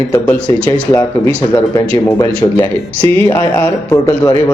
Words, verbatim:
तब्बल सेहेचाळीस लाख वीस हजार रुपयांचे मोबाईल शोधले आहेत. सी ई आय आर पोर्टलद्वारे